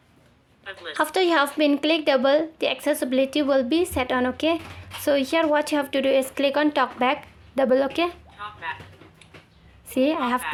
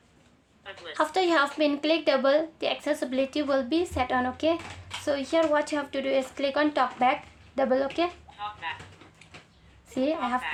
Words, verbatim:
After you have been clicked double, the accessibility will be set on. Okay, so here what you have to do is click on talk back double. Okay, talk back. See, I have